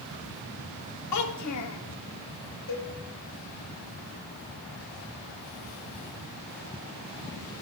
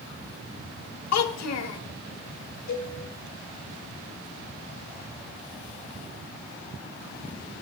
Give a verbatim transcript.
Enter.